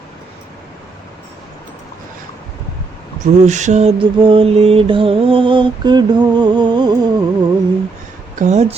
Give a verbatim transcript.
প্রসাদ বলে ঢাক ঢোল কাজ